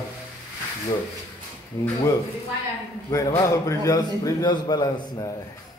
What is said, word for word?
Good. Good. Good. Previous previous balance now.